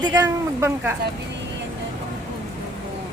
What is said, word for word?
Hindi kang magbangka. Sabi ni